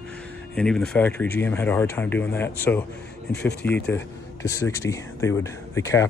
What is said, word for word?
And even the factory, G M had a hard time doing that. So in fifty-eight to sixty, they would they capped